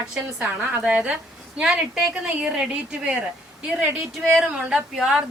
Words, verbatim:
Collections ആണ്. അതായത് ഞാൻ ഇട്ടേക്കുന്ന ഈ റെഡി ടു വെയർ ഈ റെഡി ടു വെയറും ഉണ്ട്, പ്യുവർ